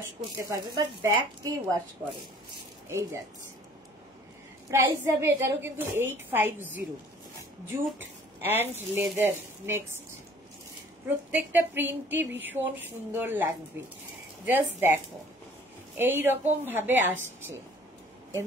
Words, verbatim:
Wash করতে পারবে বা ব্যাগকে ওয়াশ করে। এই যাচ্ছে প্রাইস যাবে এটারও কিন্তু eight five zero. Jute and leather. Next প্রত্যেকটা প্রিন্টই ভীষণ সুন্দর লাগবে। জাস্ট দেখো এই রকম ভাবে আসছে।